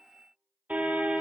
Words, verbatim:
(no speech)